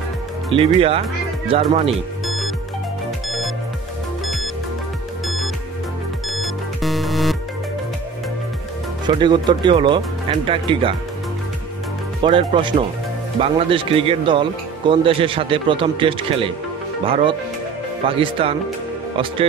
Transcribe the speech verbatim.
Libya, Germany. সঠিক উত্তরটি হলো অ্যান্টার্কটিকা। পরের প্রশ্ন, বাংলাদেশ ক্রিকেট দল কোন দেশের সাথে প্রথম টেস্ট খেলে? ভারত, পাকিস্তান, অস্ট্রেলিয়া।